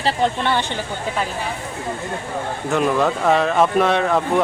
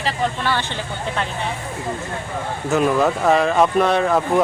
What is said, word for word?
এটা কল্পনাও আসলে করতে পারি না। ধন্যবাদ। আর আপনার আপু